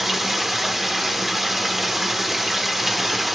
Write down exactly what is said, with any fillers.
(no speech)